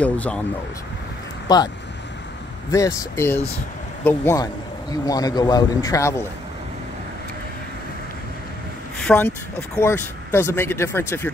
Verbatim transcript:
videos on those. But this is the one you want to go out and travel in. Front, of course, doesn't make a difference if you're